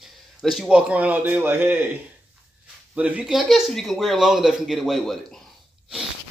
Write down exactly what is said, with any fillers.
Unless you walk around all day like, hey. But if you can, I guess if you can wear it long enough, you can get away with it.